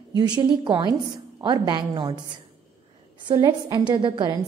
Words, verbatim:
usually coins or banknotes. So let's enter the currency